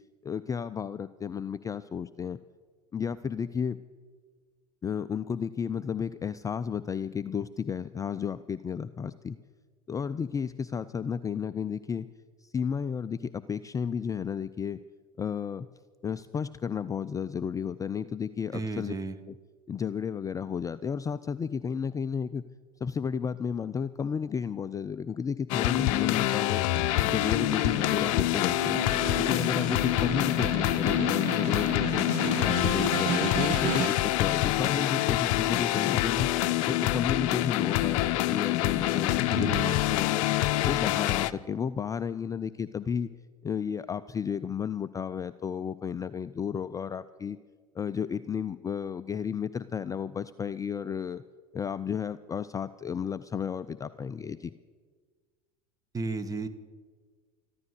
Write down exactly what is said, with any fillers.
अ, क्या भाव रखते हैं मन में, क्या सोचते हैं? या फिर देखिए अ, उनको देखिए मतलब एक एहसास बताइए कि एक दोस्ती का एहसास जो आपके इतनी ज़्यादा ख़ास थी। तो और देखिए इसके साथ-साथ ना कहीं न कहीं देखिए सीमाएँ और देखिए अपेक्षाएँ भी जो है ना देखिए अ अ, स्पष्ट करना बहुत ज़्यादा ज़रूरी होता है। नहीं तो देखिए जी, अक्सर जी। जो झगड़े वग़ैरह हो जाते हैं और साथ-साथ देखिए कहीं न कहीं ना एक सबसे बड़ी बात मैं मानता हूँ कि कम्युनिकेशन बहुत ज़्यादा ज़रूरी है क्योंकि देखिए थोड़ा ना समय होता है, झगड़े भी देखिए होते रहते हैं। लेकिन अगर आप देखिए कम्युनिकेट नहीं करोगे ना इन झगड़ों को आप फेस कर रहे हो तो देखिए दिक्कत तो आएगी। तो आप देखिए कोशिश कीजिए कि कहीं न कहीं एक कम्युनिकेशन होता है आपकी और कहीं न कहीं देखिए जो रिश्ते हैं वो बाहर आ सके। वो बाहर आएँगे ना देखिए तभी अ, ये आपसी जो एक मनमुटाव है तो वो कहीं न कहीं दूर होगा और आपकी अ, जो इतनी अ, गहरी मित्रता है ना वो बच पाएगी और अ, आप जो है अ, साथ अ, मतलब समय और बिता पाएँगे। जी। जी, जी।